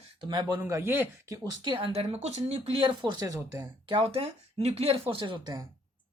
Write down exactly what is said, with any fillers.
तो मैं बोलूँगा ये कि उसके अंदर में कुछ न्यूक्लियर फोर्सेज होते हैं। क्या होते हैं? न्यूक्लियर फोर्सेज होते हैं।